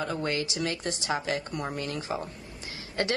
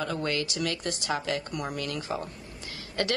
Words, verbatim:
a way to make this topic more meaningful.